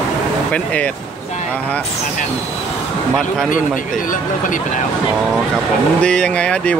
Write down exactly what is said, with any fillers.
เป็นเอทอ่าฮะมาแทนรุ่นมันติเลิกผลิตไปแล้วอ๋อครับผมดียังไงฮะดี